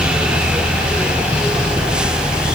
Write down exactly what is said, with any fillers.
(no speech)